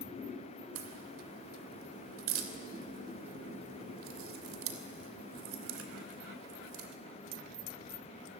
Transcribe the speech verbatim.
(no speech)